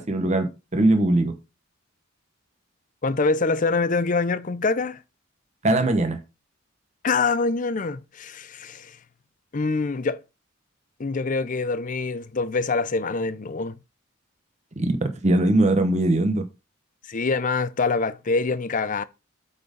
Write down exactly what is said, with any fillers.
en un lugar terrible público. ¿Cuántas veces a la semana me tengo que bañar con caca? Cada mañana. Cada mañana. Mm, yo, yo creo que dormir dos veces a la semana desnudo. Y prefiero lo mismo, era muy hediondo. Sí, además todas las bacterias, ni cagar.